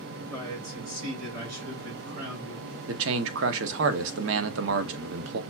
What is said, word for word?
If I had succeeded, I should have been crowned. The change crushes hardest the man at the margin of employment.